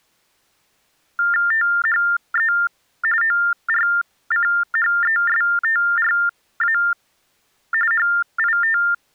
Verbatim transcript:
(no speech)